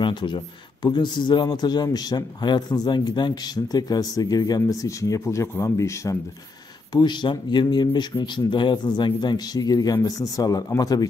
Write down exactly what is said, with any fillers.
Bülent Hoca. Bugün sizlere anlatacağım işlem hayatınızdan giden kişinin tekrar size geri gelmesi için yapılacak olan bir işlemdir. Bu işlem yirmi yirmi beş gün içinde hayatınızdan giden kişiyi geri gelmesini sağlar. Ama tabii ki